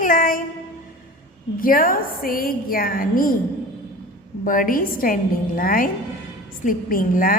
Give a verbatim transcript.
Line. ज्ञ से ज्ञानी, बड़ी स्टैंडिंग लाइन, स्लीपिंग लाइन।